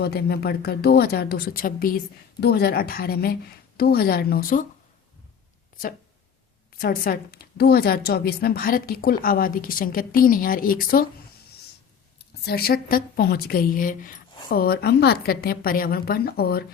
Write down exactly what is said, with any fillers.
चौदह में बढ़कर दो हज़ार दो सौ छब्बीस, दो हज़ार अठारह में दो हज़ार नौ सौ सड़सठ, दो हज़ार चौबीस में भारत की कुल आबादी की संख्या तीन हज़ार एक सौ सड़सठ तक पहुंच गई है। और हम बात करते हैं पर्यावरण वन और